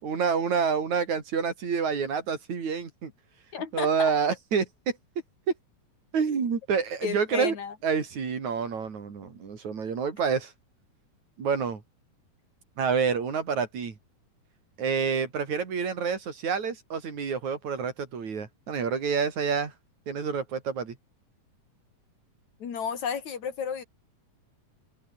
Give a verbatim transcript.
una, una, una canción así de vallenato, así bien. Joda. Te- Qué Yo creo, pena. ay, sí, no, no, no, no, no, eso no, yo no voy para eso. Bueno, a ver, una para ti. Eh, ¿prefieres vivir en redes sociales o sin videojuegos por el resto de tu vida? Bueno, yo creo que ya esa ya tiene su respuesta para ti. No, sabes que yo prefiero vivir.